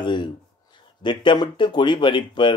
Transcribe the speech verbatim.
திட்டமிட்டு கொடி பறிப்பர்